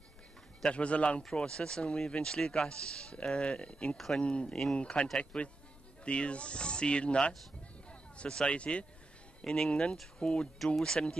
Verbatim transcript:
That was a long process, and we eventually got uh, in, con in contact with the Seal Knot Society in England, who do seventeen